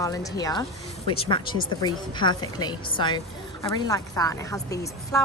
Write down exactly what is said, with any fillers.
garland here, which matches the wreath perfectly. So I really like that. It has these flowers